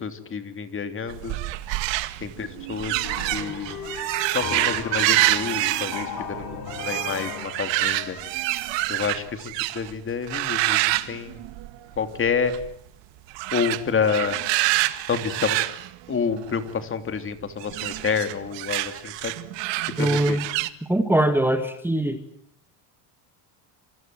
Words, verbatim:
pessoas que vivem viajando, tem pessoas que tocam uma vida mais reclusa, talvez cuidando de animais numa fazenda. Eu acho que o sentido da vida é viver, não tem qualquer outra ambição ou preocupação, por exemplo, a salvação eterna ou algo assim, sabe? Eu concordo, eu acho que